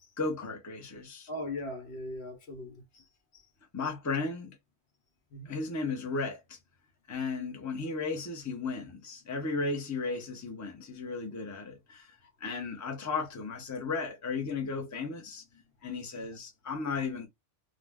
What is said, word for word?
Go kart racers. Oh yeah, yeah, yeah, absolutely. My friend, Hmm. his name is Rhett, and when he races, he wins. Every race he races, he wins. He's really good at it. And I talked to him. I said, Rhett, are you gonna go famous? And he says, I'm not even